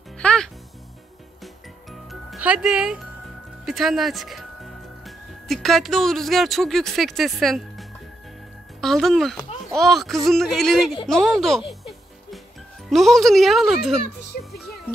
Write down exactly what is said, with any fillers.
Hah. Hadi. Bir tane daha çık. Dikkatli ol, Rüzgar çok yüksektesin. Aldın mı? Oh, kızının eline... Ne oldu? Ne oldu, niye ağladın?